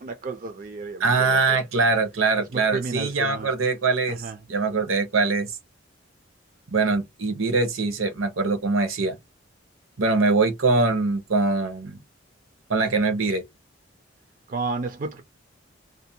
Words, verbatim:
Una cosa así, eh, me acuerdo Ah, que claro, claro, Smooth claro. Criminal Sí, se ya me llama. acordé de cuál es. Ajá. Ya me acordé de cuál es. Bueno, y Beat It, sí, se, me acuerdo cómo decía. Bueno, me voy con, con, con la que no es Beat It. Con Smooth.